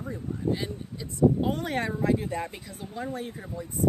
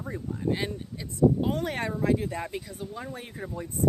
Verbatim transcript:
everyone. And it's only I remind you of that because the one way you could avoid